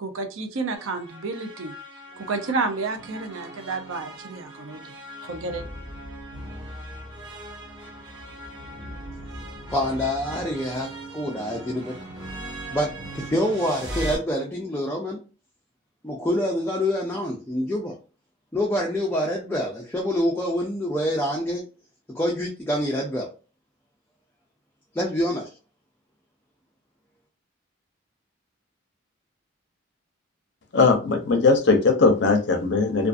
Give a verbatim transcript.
ku ka chi chin accountability ku ka chiram ya kere nga ke that by chiri akorodi forget it panda ari ya ku da tin but if you are here balloting Roman Mukula the Gadu announced in Juba. Nobody knew about Red Bell, except Luka when Ray Range, because you can eat Red Bell. Let's be honest. Uh, Majestic, I thought that can be